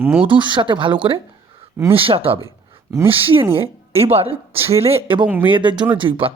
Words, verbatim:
মধুর সাথে ভালো করে মিশাতে হবে। মিশিয়ে নিয়ে এবার ছেলে এবং মেয়েদের জন্য যেই পাত্র